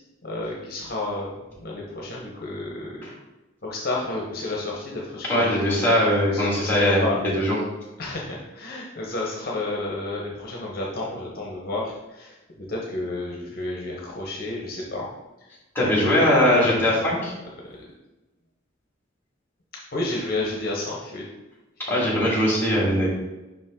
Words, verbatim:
euh, qui sera l'année prochaine, vu que Rockstar a repoussé la sortie, d'après ce que Ouais, j'ai vu ça, euh, ils ont annoncé ça il y a, voilà. il y a deux jours. Ça sera l'année prochaine, donc j'attends, j'attends de voir. Peut-être que je vais, je vais accrocher, je sais pas. T'avais joué à G T A cinq? euh, Oui, j'ai joué à G T A cinq, oui. Ah, j'ai pas mal joué aussi. Euh,